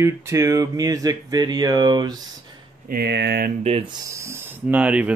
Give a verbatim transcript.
YouTube music videos, and it's not even